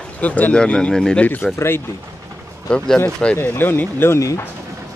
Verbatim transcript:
January ni Friday. Friday. Leo ni leo ni